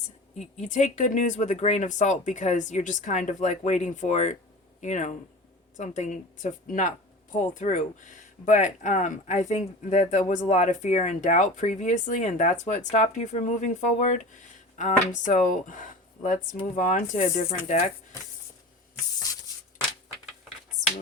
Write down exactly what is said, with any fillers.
you, you take good news with a grain of salt because you're just kind of like waiting for, you know, something to not pull through. But um, I think that there was a lot of fear and doubt previously, and that's what stopped you from moving forward. Um, so let's move on to a different deck.